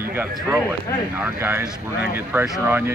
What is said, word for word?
You got to throw it. And our guys, we're going to get pressure on you.